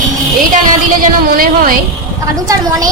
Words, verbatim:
এইটা না দিলে যেন মনে হয় আলুটার মনে